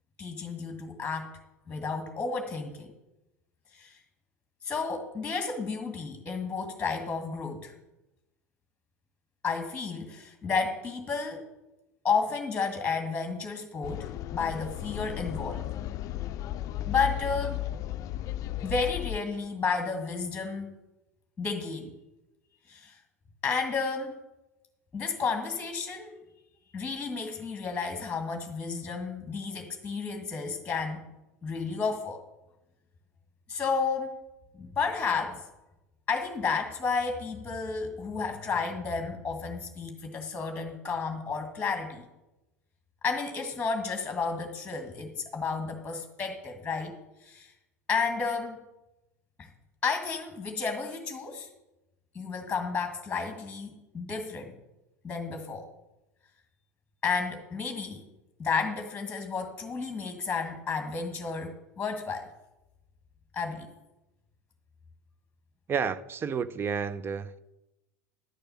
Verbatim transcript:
teaching you to act without overthinking. So there's a beauty in both type of growth. I feel that people often judge adventure sport by the fear involved, but uh, very rarely by the wisdom they gain. And um, this conversation really makes me realize how much wisdom these experiences can really offer. So perhaps I think that's why people who have tried them often speak with a certain calm or clarity. I mean, it's not just about the thrill, it's about the perspective, right? And um, I think whichever you choose, you will come back slightly different than before. And maybe that difference is what truly makes an adventure worthwhile, I believe. Yeah, absolutely. And uh,